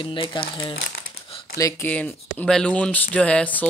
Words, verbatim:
गिनने का है, लेकिन बैलून्स जो है सौ